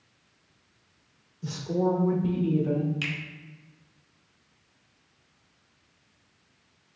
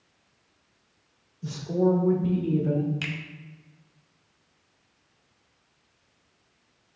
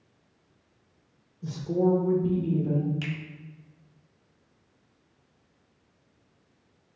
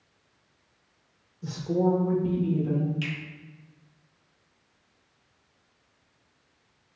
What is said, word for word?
The score would be even.